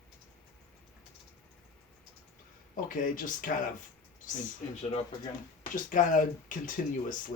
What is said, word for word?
Okay, just kind of... Inch it up again? Just kind of continuously.